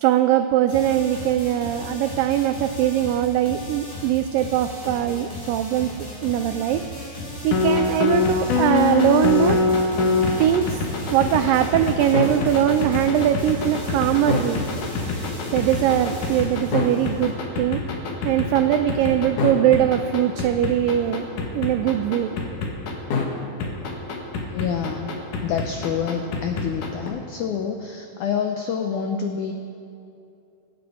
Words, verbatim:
stronger person, and we can uh, at the time after facing all the these type of uh, problems in our life, we can able to uh, learn more things what will happen. We can able to learn handle the things in a calmer way. That is a yeah, that is a very good thing, and from that we can able to build our future very uh, in a good way. Yeah, that's true. I, I agree with that. So I also want to be